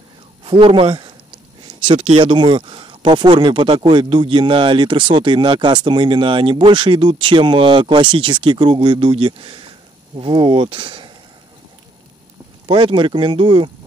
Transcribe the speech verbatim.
форма. Все-таки, я думаю, по форме, по такой дуге на литр сотый, на кастом именно они больше идут, чем классические круглые дуги. Вот. Поэтому рекомендую.